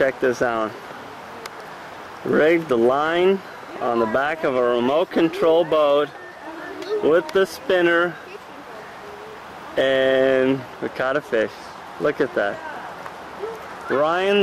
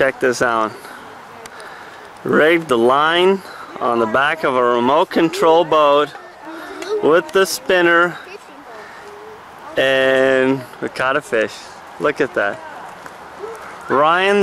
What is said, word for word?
Check this out. Rigged the line on the back of a remote control boat with the spinner, and we caught a fish. Look at that. Ryan